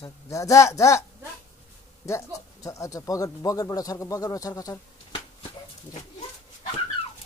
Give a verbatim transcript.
जा जा जा जा अच्छा बगट बगटबाट छर्क बगटबाट छर्क छर्क